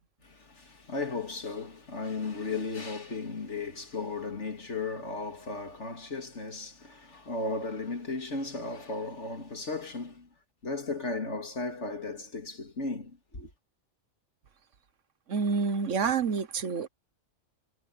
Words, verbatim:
I hope so. I am really hoping they explore the nature of uh, consciousness or the limitations of our own perception. That's the kind of sci fi that sticks with me. Mm, yeah, me too.